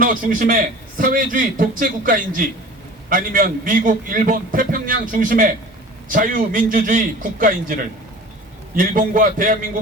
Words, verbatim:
중심의 사회주의 독재 국가인지 아니면 미국, 일본, 태평양 중심의 자유민주주의 국가인지를 일본과 대한민국